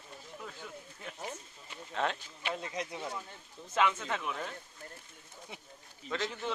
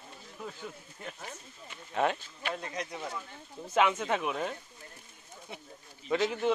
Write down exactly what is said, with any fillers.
হ্যাঁ খাইতে পারেন তুমি চান্সে থাকো না ওটা কিন্তু